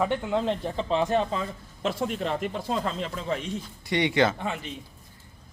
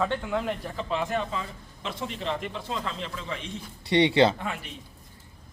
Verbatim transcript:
ਸਾਢੇ ਤਿੰਨਾਂ ਮਹੀਨੇ ਚੈੱਕ ਪਾਸ ਹੈ। ਆਪਾਂ ਪਰਸੋਂ ਦੀ ਕਰਾਤੀ, ਪਰਸੋਂ ਸ਼ਾਮੀ ਆਪਣੇ ਕੋਲ ਆਈ ਸੀ। ਠੀਕ ਆ। ਹਾਂਜੀ